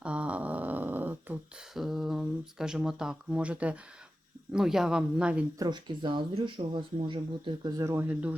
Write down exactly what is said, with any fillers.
тут, скажімо так, можете, ну я вам навіть трошки заздрю, що у вас може бути козироги дуже